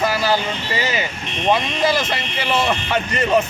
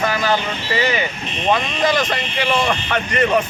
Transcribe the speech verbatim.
స్థానాలుంటే వందల సంఖ్యలో అర్జీలు వస్తాయి.